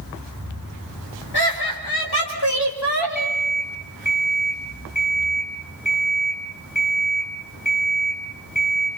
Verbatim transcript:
That's pretty funny.